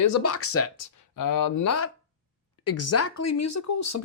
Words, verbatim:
is a box set. Uh, not exactly musical. Some